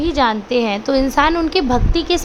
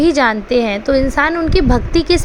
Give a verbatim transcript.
ही जानते हैं तो इंसान उनकी भक्ति के